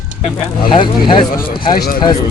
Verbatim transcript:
Has, has, has, has